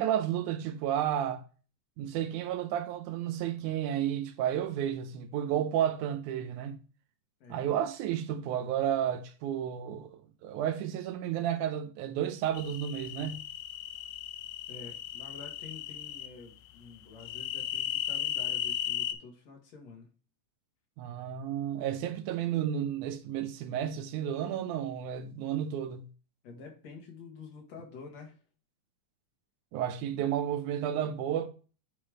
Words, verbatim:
aquelas lutas, tipo, ah, não sei quem vai lutar contra não sei quem aí, tipo, aí eu vejo, assim, pô, igual o Poatan teve, né? Aí eu assisto, pô, agora, tipo, o U F C, se eu não me engano, é a cada é dois sábados no mês, né? É, na verdade tem, tem é, hum, às vezes depende do calendário, às vezes tem luta todo final de semana. Ah, é sempre também no, no- nesse primeiro semestre, assim, do ano ou não? É no ano todo? É, depende do, dos lutadores, né? Eu acho que deu uma movimentada boa